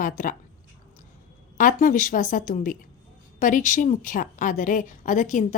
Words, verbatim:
ಪಾತ್ರ. ಆತ್ಮವಿಶ್ವಾಸ ತುಂಬಿ. ಪರೀಕ್ಷೆ ಮುಖ್ಯ, ಆದರೆ ಅದಕ್ಕಿಂತ